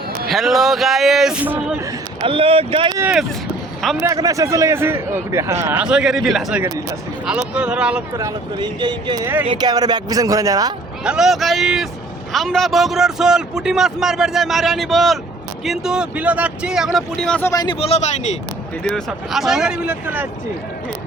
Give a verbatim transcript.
Hello guys, hello guys, আমরা এখন এসে চলে গেছি হ্যাঁ আশাই গাড়ি বিল আশাই গাড়ি আলোক করে ধরো আলোক করে আলোক করে ইনকে ইনকে এই ক্যামেরা ব্যাক পিছন ঘুরে যায় না। হ্যালো গাইস, আমরা বগুড়ার সোল পুঁটি মাছ মারবার যাই মারে আনি বল, কিন্তু বিলো যাচ্ছি এখনো পুঁটি মাছও পাইনি বলও পাইনি। আশাই গাড়ি বিলে চলে যাচ্ছি।